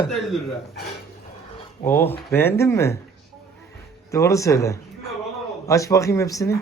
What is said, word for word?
elli lira. Oh, beğendin mi? Doğru söyle. Aç bakayım hepsini.